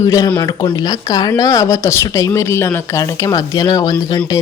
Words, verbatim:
ವಿಡಿಯೋನ ಮಾಡ್ಕೊಂಡಿಲ್ಲ. ಕಾರಣ ಅವತ್ತು ಅಷ್ಟು ಟೈಮ್ ಇರಲಿಲ್ಲ ಅನ್ನೋ ಕಾರಣಕ್ಕೆ ಮಧ್ಯಾಹ್ನ ಒಂದು ಗಂಟೆ